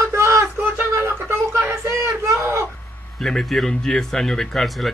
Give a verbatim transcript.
No, escúchame lo que te voy a decir, no. Le metieron diez años de cárcel a